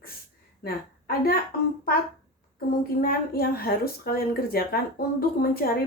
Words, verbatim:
Nah, ada empat kemungkinan yang harus kalian kerjakan untuk mencari